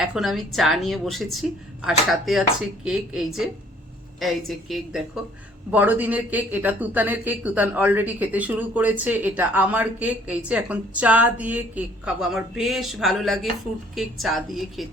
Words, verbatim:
এখন আমি চা নিয়ে বসেছি আর সাথে আছে কেক। এই যে এই যে কেক দেখো, বড়দিনের কেক। এটা তুতানের কেক, তুতান অলরেডি খেতে শুরু করেছে। এটা আমার কেক। এই যে এখন চা দিয়ে কেক খাবো, আমার বেশ ভালো লাগে ফ্রুট কেক চা দিয়ে খেতে।